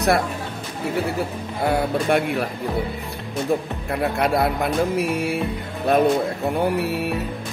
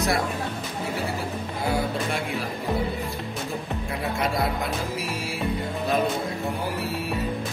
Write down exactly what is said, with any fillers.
bisa ikut-ikut uh, berbagi lah gitu. Untuk karena keadaan pandemi, lalu ekonomi,